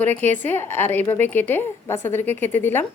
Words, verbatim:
করে খেয়েছে আর এইভাবে কেটে বাচ্চাদেরকে খেতে দিলাম।